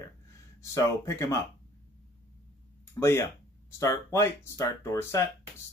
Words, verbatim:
So pick him up. But yeah, start light, start door set.